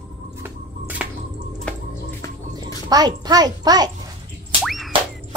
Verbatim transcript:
Bite, bite, bite.